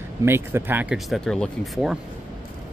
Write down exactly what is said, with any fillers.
make the package that they're looking for.